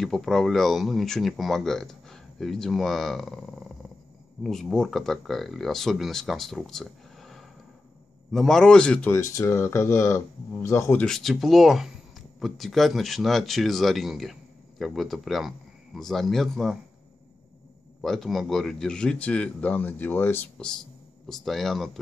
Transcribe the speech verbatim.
поправлял, ну ничего не помогает. Видимо, ну, сборка такая, или особенность конструкции. На морозе, то есть, когда заходишь в тепло, подтекать начинает через о-ринги. Как бы это прям заметно. Поэтому я говорю, держите данный девайс постоянно, то